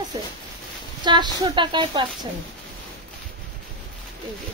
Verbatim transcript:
চারশো টাকায় পাচ্ছেন।